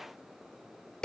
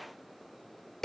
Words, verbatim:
(no speech)